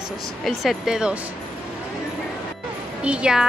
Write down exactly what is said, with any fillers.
El set de dos. Y ya